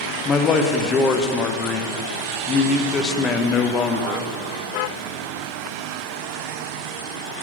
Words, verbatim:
My life is yours, Marguerite. You need this man no longer.